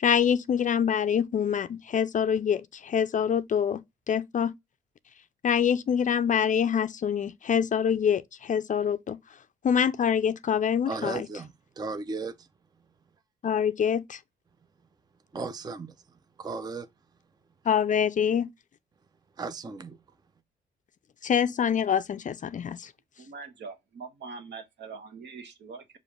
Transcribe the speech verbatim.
رأی یک میگیرم برای هومن هزار و یک هزار و دو دفاع. رأی یک میگیرم برای حسونی هزار و یک هزار و دو. هومن تارگت کاور میخواید؟ تارگت تارگت قاسم بزن. کاور کاوری حسونی. چه ثانی قاسم چه ثانی حسونی؟ هومن جان ما محمد فراهانی اشتباه کرد.